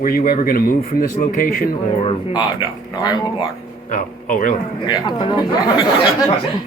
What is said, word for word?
Were you ever going to move from this location, or? Ah, uh, no, no, I own the block. Oh, oh, really? Yeah.